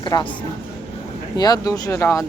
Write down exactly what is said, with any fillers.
Прекрасно. Я дуже рада.